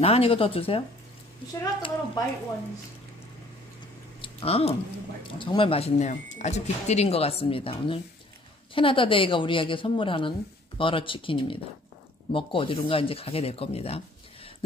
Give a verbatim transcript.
난 이거 더 주세요. You should have the little bite ones. 아, 정말 맛있네요. 아주 빅딜인 것 같습니다. 오늘 캐나다 데이가 우리에게 선물하는 버터 치킨입니다. 먹고 어디론가 이제 가게 될 겁니다.